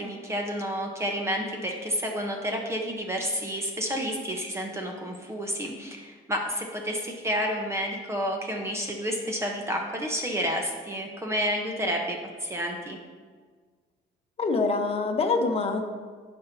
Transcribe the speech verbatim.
Mi chiedono chiarimenti perché seguono terapie di diversi specialisti e si sentono confusi. Ma se potessi creare un medico che unisce due specialità, quale sceglieresti? Come aiuterebbe i pazienti? Allora, bella domanda.